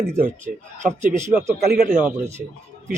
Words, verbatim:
দিতে হচ্ছে, সবচেয়ে বেশিরভাগ তো কালীঘাটে যাওয়া পড়েছে।